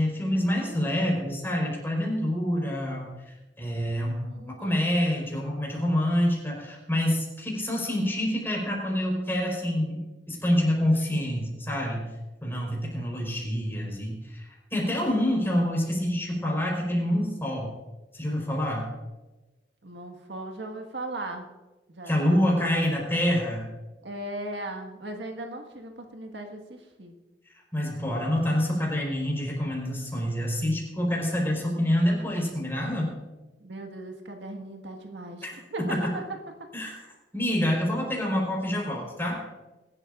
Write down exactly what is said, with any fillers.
filmes mais leves, sabe, tipo aventura, eh, uma comédia ou uma comédia romântica, mas ficção científica é para quando eu quero, assim, expandir minha consciência, sabe. Tipo, não, ver tecnologias e tem até um que eu esqueci de te falar, que é aquele Moonfall. Você já ouviu falar? Moonfall já ouvi falar, Que a já. lua cai na Terra, É, mas ainda não tive a oportunidade de assistir. mas bora anotar no seu caderninho de recomendações e assiste, porque eu quero saber a sua opinião depois, combinado? Meu Deus, esse caderninho tá demais. Miga, eu vou lá pegar uma coca e já volto, tá?